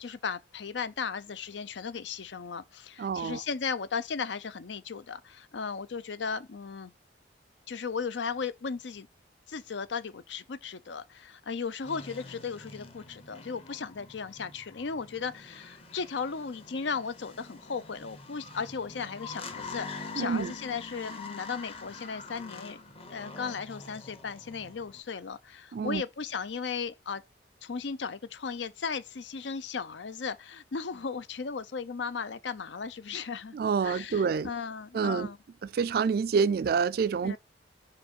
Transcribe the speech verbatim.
就是把陪伴大儿子的时间全都给牺牲了。其实哦。现在我到现在还是很内疚的，呃，我就觉得，嗯，就是我有时候还会问自己自责，到底我值不值得？呃，有时候觉得值得，有时候觉得不值得，所以我不想再这样下去了。因为我觉得这条路已经让我走得很后悔了，我不而且我现在还有个小儿子，小儿子嗯。现在是，嗯，来到美国，现在三年，呃，刚来的时候三岁半，现在也六岁了。我嗯。也不想因为，啊，重新找一个创业，再次牺牲小儿子，那我我觉得我做一个妈妈来干嘛了，是不是？哦，对。嗯，嗯，嗯。非常理解你的这种是。